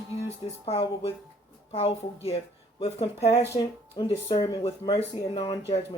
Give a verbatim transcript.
use this power with powerful gift with compassion and discernment, with mercy and non-judgment.